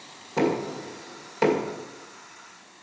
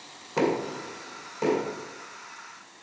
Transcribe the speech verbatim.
(no speech)